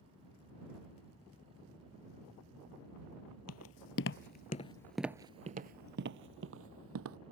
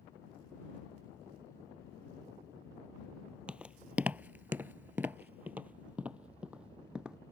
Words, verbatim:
(no speech)